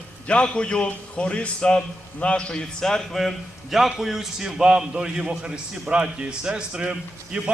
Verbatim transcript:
Дякую хористам нашої церкви, дякую всім вам, дорогі во Христі, браті і сестри. І